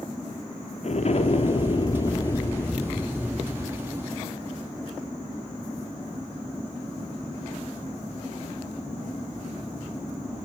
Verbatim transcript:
(no speech)